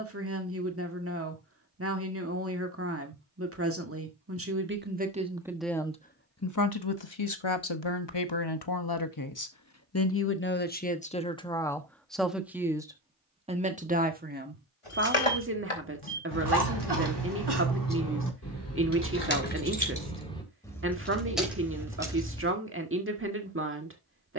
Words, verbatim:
For him he would never know. Now he knew only her crime. But presently, when she would be convicted and condemned, confronted with the few scraps of burned paper and a torn letter case, then he would know that she had stood her trial, self-accused, and meant to die for him. Fowler was in the habit of relating to them any public news in which he felt an interest, and from the opinions of his strong and independent mind,